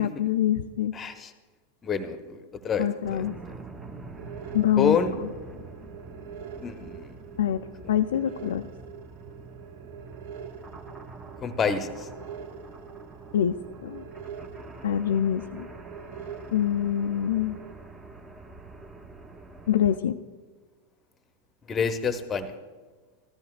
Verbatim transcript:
Rápido dice. Bueno, otra vez, otra vez. Vamos. Con. A ver, ¿países o colores? Con países. Listo. A ver, reinicio. Mm. Grecia. Grecia, España.